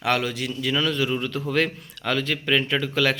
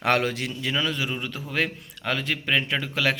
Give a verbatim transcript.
ਆ ਲਓ ਜੀ, ਜਿਨ੍ਹਾਂ ਨੂੰ ਜ਼ਰੂਰਤ ਹੋਵੇ ਆ ਲਓ ਜੀ ਪ੍ਰਿੰਟਡ ਕਲੈਕਸ਼ਨ